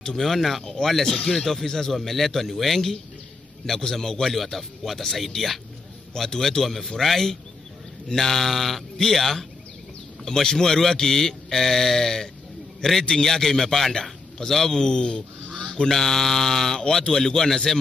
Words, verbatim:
Tumeona wale security officers wameletwa ni wengi na kusema ukweli wata, watasaidia. Watu wetu wamefurahi na pia Mheshimiwa Ruaki eh, rating yake imepanda kwa sababu kuna watu walikuwa wanasema